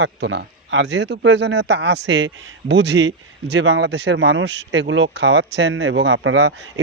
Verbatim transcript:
থাকতো না। আর যেহেতু প্রয়োজনীয়তা আছে, বুঝি যে বাংলাদেশের মানুষ এগুলো খাওয়াচ্ছেন এবং আপনারা